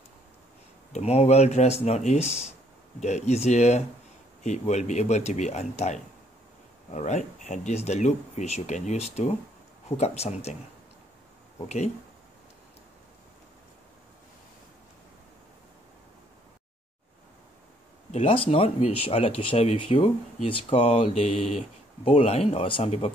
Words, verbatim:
The more well-dressed knot is, the easier it will be able to be untied. Alright, and this is the loop which you can use to hook up something. Okay. The last knot which I'd like to share with you is called the bowline, or some people